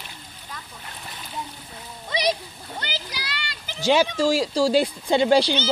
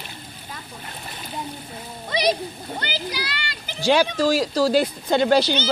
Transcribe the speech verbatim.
Tapos, ganito. Wait! Wait lang! Jeff, two, two days celebration